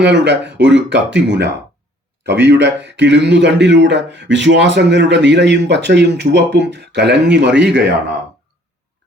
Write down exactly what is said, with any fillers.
ങ്ങളുടെ ഒരു കത്തിമുന. കവിയുടെ കിളുന്നുതണ്ടിലൂടെ വിശ്വാസങ്ങളുടെ നീലയും പച്ചയും ചുവപ്പും കലങ്ങി മറിയുകയാണ്.